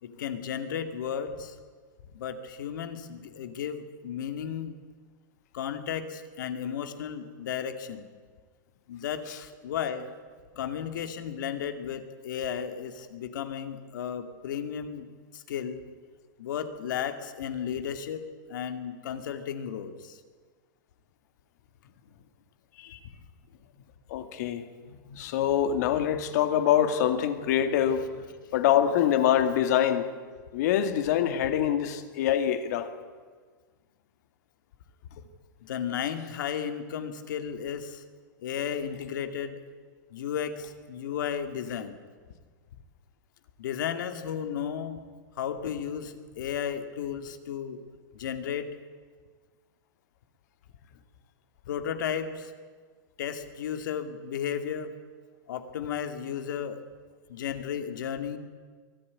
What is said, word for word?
It can generate words, but humans g- give meaning, context, and emotional direction. That's why communication blended with A I is becoming a premium skill worth lacks in leadership and consulting roles. Okay, so now let's talk about something creative but also in demand design. Where is design heading in this A I era? The ninth high income skill is A I integrated U X U I design. Designers who know how to use A I tools to generate prototypes, test user behavior, optimize user journey,